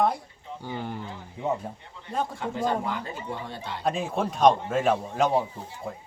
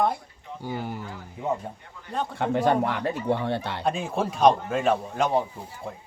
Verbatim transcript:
ตายอืมที่ว่าจังแล้วก็คำไปสั่นมาได้ดีกว่าเฮาจะตายอันนี้คนเฒ่าเลยเราเราเอาถูกข่อย